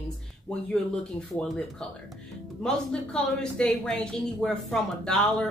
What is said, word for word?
when you're looking for a lip color. Most lip colorists, they range anywhere from a dollar